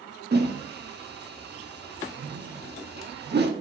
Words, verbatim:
(no speech)